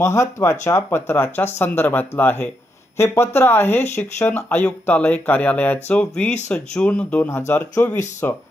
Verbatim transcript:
महत्त्वाच्या पत्राच्या संदर्भातलं आहे. हे पत्र आहे शिक्षण आयुक्तालय कार्यालयाचं वीस जून दोन हजार चोवीसचं.